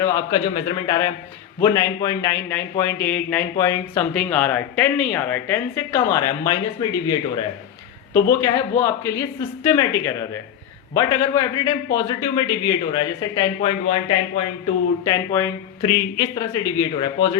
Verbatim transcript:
आपका जो मेजरमेंट आ रहा है वो nine point nine, nine point eight, nine point something आ रहा है, टेन नहीं आ रहा है, टेन से कम आ रहा है, माइनस में डिविएट हो रहा है, तो वो क्या है, वो आपके लिए सिस्टमेटिक एरर है। बट अगर वो एवरी टाइम पॉजिटिव में डिविएट हो रहा है, जैसे ten point one, ten point two, ten point three, इस तरह से डिविएट हो रहा है, पॉजिटिव